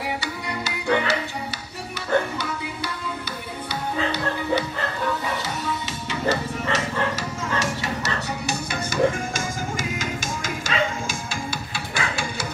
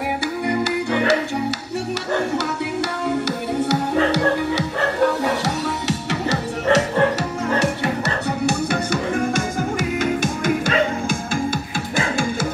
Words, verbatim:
(no speech)